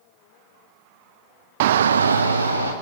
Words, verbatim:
(no speech)